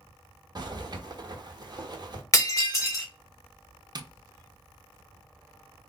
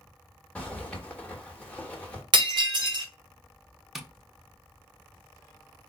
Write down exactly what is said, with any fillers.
(no speech)